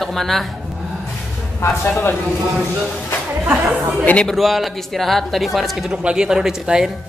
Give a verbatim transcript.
Kemana? Saya tuh lagi. Ini berdua lagi istirahat. Tadi Faris kejeduk lagi. Tadi udah ceritain.